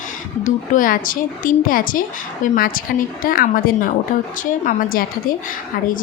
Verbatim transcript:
দুটো আছে, তিনটে আছে। ওই মাঝখানেরটা আমাদের নয়, ওটা হচ্ছে আমার জ্যাঠাদের। আর এই যে